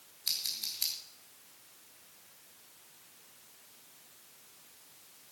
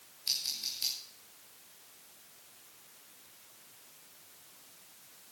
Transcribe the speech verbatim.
(no speech)